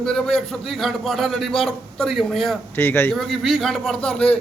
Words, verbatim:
ਮੇਰੇ ਬਈ ਇੱਕ ਸੌ ਤੀਹ ਖੰਡ ਪਾਠਾ ਲੜੀਵਾਰ ਧਰੀ ਆਉਣੇ ਆ ਠੀਕ ਆ ਜੀ ਜਿਵੇਂ ਕਿ ਵੀਹ ਖੰਡ ਪਾਠ ਧਰ ਲੈ